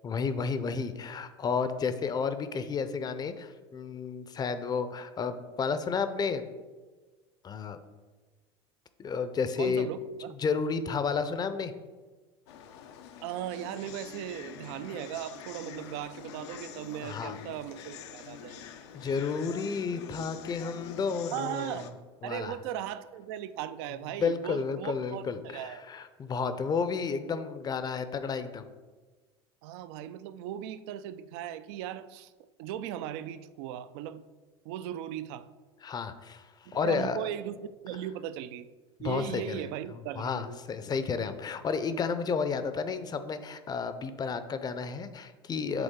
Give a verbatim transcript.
वही, वही, वही। और जैसे और भी कई ऐसे गाने, उम, शायद वो अ, वाला सुना है आपने? अ, अ, जैसे कौन सा ब्रो? ज- जरूरी था वाला सुना है आपने? आ, यार मेरे को ऐसे ध्यान नहीं आएगा, आप थोड़ा मतलब गा के बता दोगे तब मैं क्या हाँ। पता मेरे को याद आ जाए। जरूरी था कि हम हाँ, दोनों अरे वाला। वो तो राहत फतेह अली खान का है भाई, वो बिल्कुल, वो बिल्कुल, बहुत बिल्कुल। अच्छा गाया है। बहुत, वो भी एकदम गाना है तगड़ा एकदम। हाँ भाई, मतलब वो भी एक तरह से दिखाया है कि यार जो भी हमारे बीच हुआ मतलब वो जरूरी था। हाँ। और तो हमको अ, एक दूसरे की वैल्यू पता चल गई। ये बहुत सही कह यही रहे है भाई हैं। गाने में। हाँ, सही, सही कह रहे हैं आप। और एक गाना मुझे और याद आता है ना इन सब में, अ, बी प्राक का गाना है कि